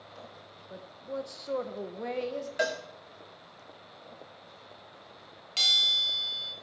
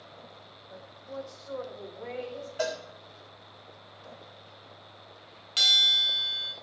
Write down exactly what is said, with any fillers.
But what sort of a way is it?